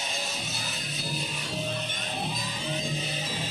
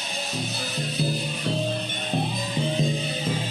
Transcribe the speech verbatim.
(no speech)